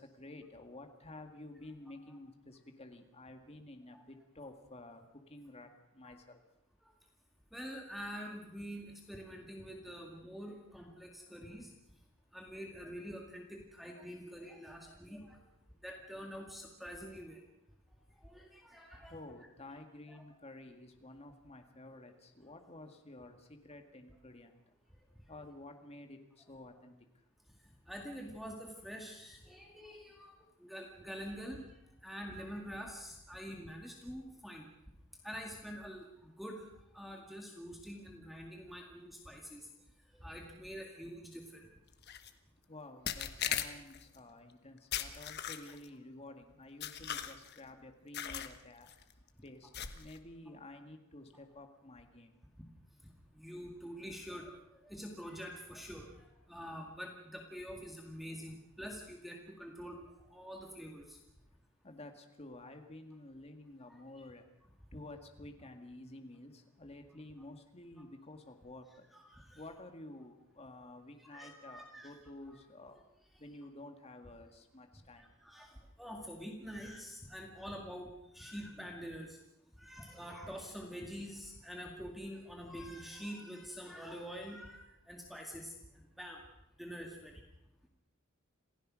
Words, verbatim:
Uh, Great. Uh, What have you been making specifically? I've been in a bit of uh, cooking rut myself. Well, I've been experimenting with uh, more complex curries. I made a really authentic Thai green curry last week that turned out surprisingly well. Oh, Thai green curry is one of my favorites. What was your secret ingredient? Or what made it so authentic? I think it was the fresh gal- galangal and lemongrass I managed to find, and I spent a good hour just roasting and grinding my own spices. Uh, it made a huge difference. Wow, that sounds uh, intense but also really rewarding. I usually just grab a pre-made atta- paste. Maybe I need to step up my game. You totally should. It's a project for sure, uh, but the payoff is amazing. Plus, you get to control all the flavors. Uh, That's true. I've been leaning uh, more towards quick and easy meals lately, mostly because of work. What are you uh, weeknight uh, go-tos uh, when you don't have as much time? Oh, for weeknights, I'm all about sheet pan dinners. Uh, toss some veggies and a protein on a baking sheet with some olive oil and spices, and bam, dinner is ready.